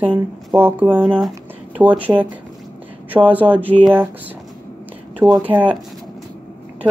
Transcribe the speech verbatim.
Volcarona, Torchic, Charizard G X, Torcat,